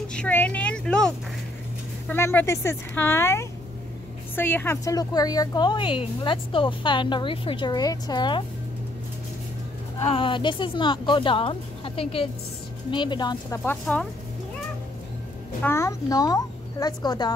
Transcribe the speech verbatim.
Training, look. Remember, this is high, so you have to look where you're going. Let's go find a refrigerator. Uh, this is not go down. I think it's maybe down to the bottom. Yeah. Um, no. Let's go down.